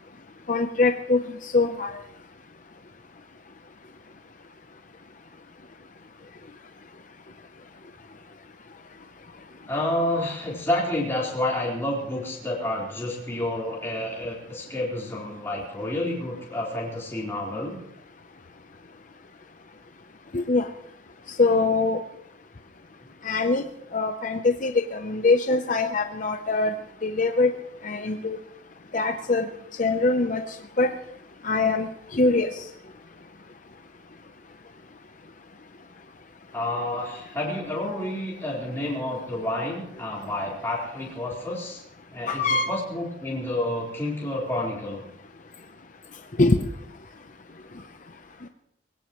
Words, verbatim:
contract to so hard. Uh, exactly. That's why I love books that are just pure uh, uh, escapism, like really good uh, fantasy novel. Yeah. So any uh, fantasy recommendations I have not uh, delivered uh, into that's a general much, but I am curious. Uh, have you ever read uh, The Name of the Wine uh, by Patrick Rothfuss? Uh, it's the first book in the Kingkiller Chronicle.